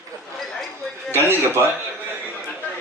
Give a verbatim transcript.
கண்ணுங்கப்பா.